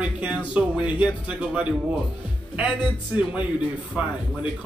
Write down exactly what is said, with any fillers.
Americans, so we're here to take over the world. Anything when you define when they come